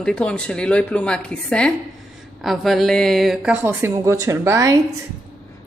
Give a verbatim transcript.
הקונדיטורים שלי לא ייפלו מהכיסא, אבל ככה עושים עוגות של בית.